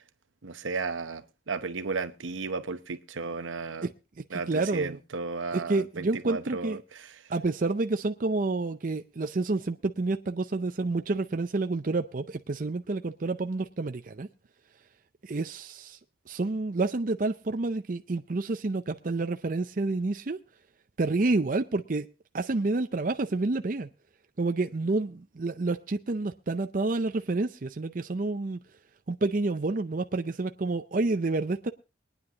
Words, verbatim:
no sé, a la película antigua, Pulp Fiction, Es, a es que a claro, trescientos, es a que yo encuentro veinticuatro. que a pesar de que son como que los Simpsons siempre han tenido esta cosa de ser mucha referencia a la cultura pop, especialmente a la cultura pop norteamericana, es, son, lo hacen de tal forma de que incluso si no captas la referencia de inicio, te ríes igual porque hacen bien el trabajo, hacen bien la pega. Como que no, la- los chistes no están atados a la referencia, sino que son un, un pequeño bonus nomás para que sepas como, oye, de verdad esta